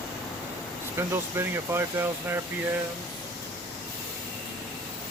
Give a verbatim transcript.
Spindle spinning at five thousand R P Ms.